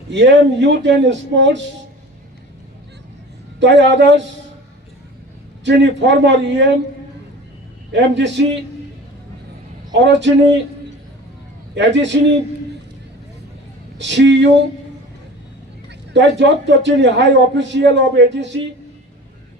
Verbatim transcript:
Aim Youth and Sports তাই others যিনি former EM MDC অরচিনি এডিসিনি CU তাই যত চিনি হাই অফিসিয়াল অফ এডিসি